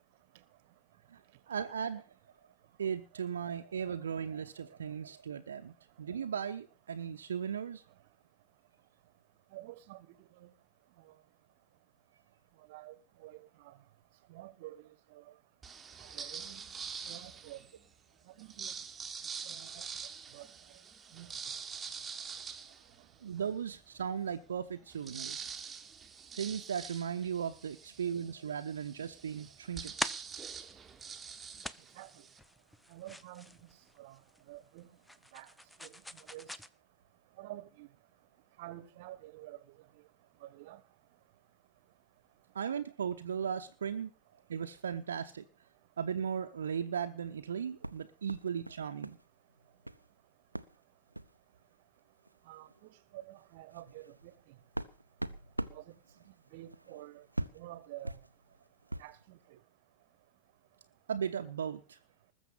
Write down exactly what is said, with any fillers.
I'll add it to my ever growing list of things to attempt. Did you buy any souvenirs? I bought some beautiful uh, live oil uh, small produce uh, wedding flowers birthday. Nothing too extravagant, but beautiful. Those sound like perfect souvenirs. Things that remind you of the experience rather than just being trinkets. Exactly. I love having things uh, that bring back specific memories. What about you? Have you traveled anywhere recently or you love? I went to Portugal last spring. It was fantastic. A bit more laid back than Italy, but equally charming. Uh, Portugal, I have heard a great thing. Was it city break or more of the castro trip? A bit of both.